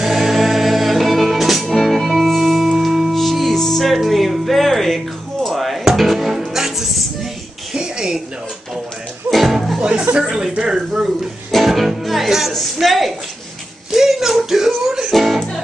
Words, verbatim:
She's certainly very coy. That's a snake. He ain't no boy. Well, he's certainly very rude. That is a snake. He ain't no dude.